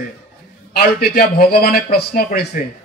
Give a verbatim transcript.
আৰু তেতিয়া ভগৱানে প্ৰশ্ন কৰিছে